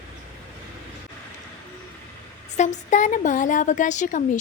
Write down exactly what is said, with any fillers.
സംസ്ഥാന ബാലാവകാശ കമ്മീഷൻ